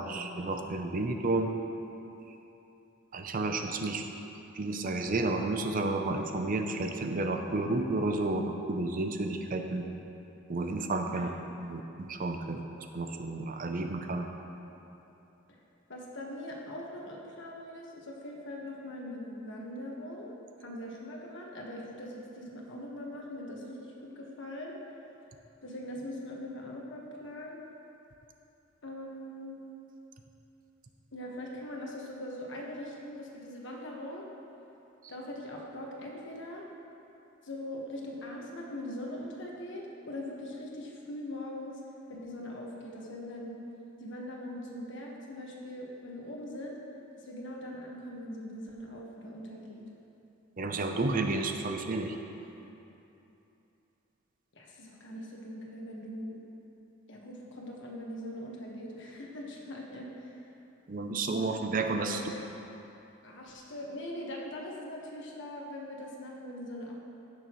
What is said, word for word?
Ich bin auch Benvenuto. Eigentlich haben wir schon ziemlich vieles da gesehen, aber wir müssen uns aber mal informieren. Vielleicht finden wir noch coole Routen oder so, oder coole Sehenswürdigkeiten, wo wir hinfahren können, wo wir umschauen können, was man noch so erleben kann. Was bei mir auch noch in Planung ist, ist auf jeden Fall nochmal eine Wanderung. Haben wir ja schon mal gemacht, aber ich würde das jetzt diesmal auch nochmal machen. Mir hat das richtig gut gefallen. Deswegen, das müssen wir auf jeden Fall auch nochmal planen. Ähm, ja, vielleicht kann man das auch sogar so einrichten, dass wir diese Wanderung, darauf hätte ich auch Bock, entweder so Richtung abends machen, wenn die Sonne untergeht, oder wirklich richtig früh morgens, wenn die Sonne aufgeht, dass wir dann die Wanderung zum Berg zum Beispiel, wenn wir oben sind, dass wir genau dann ankommen, wenn so die Sonne auf- oder untergeht. Ja, du musst ja im Dunkeln gehen, das ist voll gefährlich. Ja, es ist auch gar nicht so dunkel, wenn du, ja gut, kommt drauf an, wenn die Sonne untergeht in Spanien. Und dann bist du oben auf dem Berg und das ist